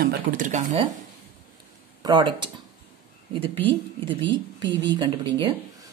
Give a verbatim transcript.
Number கொடுத்துருக்காங்க. Product இது P, இது V, P V கண்டுபிடிங்க.